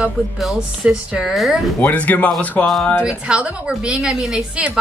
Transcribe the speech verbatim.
up with Bill's sister. What is good, Mama Squad? Do we tell them what we're being? I mean, they see it.